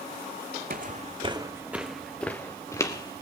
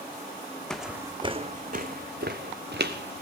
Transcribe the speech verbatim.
(no speech)